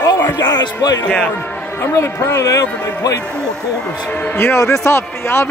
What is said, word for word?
All our guys played yeah. hard. I'm really proud of the effort. They played four quarters. You know, this off.